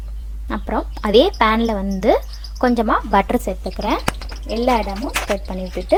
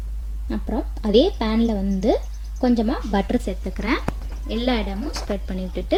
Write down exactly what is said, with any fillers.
அப்புறம் அதே பேனில் வந்து கொஞ்சமாக பட்டர் சேர்த்துக்கிறேன். எல்லா இடமும் ஸ்ப்ரெட் பண்ணி விட்டுட்டு